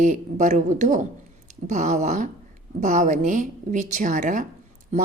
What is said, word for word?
ಬರುವುದು ಭಾವ, ಭಾವನೆ, ವಿಚಾರ,